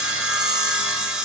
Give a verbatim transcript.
(no speech)